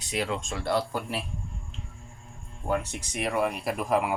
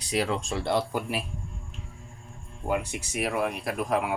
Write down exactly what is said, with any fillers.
zero sold out pod ni one sixty ang ikaduha mga